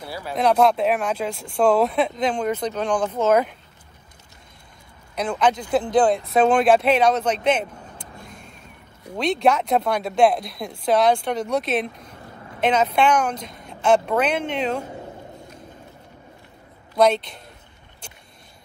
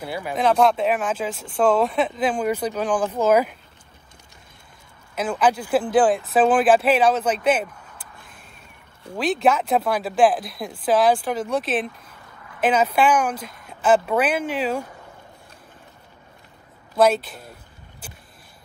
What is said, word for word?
Air mattress. Then I popped the air mattress, so then we were sleeping on the floor. And I just couldn't do it. So when we got paid, I was like, babe, we got to find a bed. So I started looking, and I found a brand new, like,